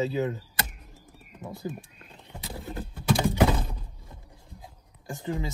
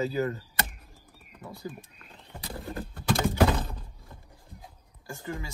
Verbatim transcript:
La gueule. Non, c'est bon. Est-ce que je mets